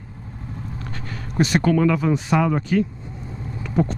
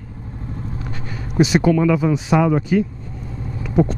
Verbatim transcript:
com esse comando avançado aqui. Um pouco